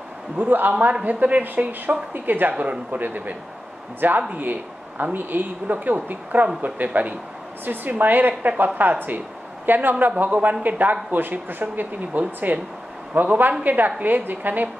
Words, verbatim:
গুরু আমার ভেতরের সেই শক্তিকে জাগরণ করে দেবেন, যা দিয়ে আমি এইগুলোকে অতিক্রম করতে পারি। শ্রী শ্রী মায়ের একটা কথা আছে, কেন আমরা ভগবানকে ডাকবো সেই প্রসঙ্গে তিনি বলছেন, ভগবানকে ডাকলে যেখানে